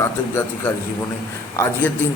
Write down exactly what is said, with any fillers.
জাতক জাতিকার জীবনে আজকের দিন